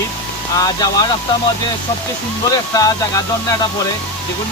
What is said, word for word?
আর যাওয়ার রাস্তার মধ্যে সবচেয়ে সুন্দর একটা জায়গা ঝর্ণাটা পড়ে, যেগুলো